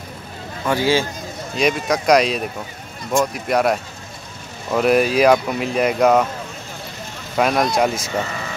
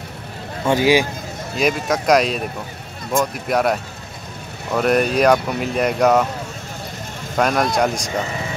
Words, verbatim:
और ये ये भी कक्का है, ये देखो बहुत ही प्यारा है। और ये आपको मिल जाएगा फाइनल चालीस का।